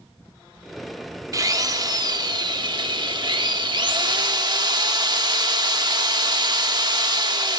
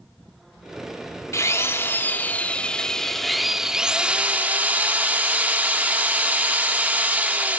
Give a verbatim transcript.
(no speech)